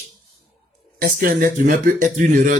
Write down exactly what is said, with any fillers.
Est-ce qu'un être humain peut être une erreur